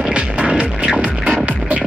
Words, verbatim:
(no speech)